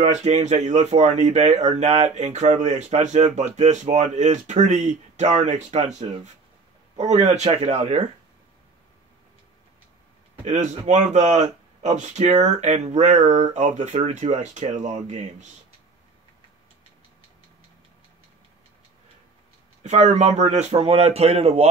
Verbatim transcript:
U S games that you look for on eBay are not incredibly expensive, but this one is pretty darn expensive. But we're going to check it out here. It is one of the obscure and rarer of the thirty-two X catalog games. If I remember this from when I played it a while